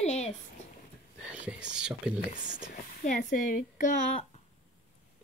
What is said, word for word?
List. List, shopping list. Yeah, so we've got